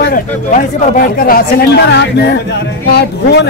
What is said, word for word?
वहीं पर बैठकर रहा सिलेंडर हाथ में होल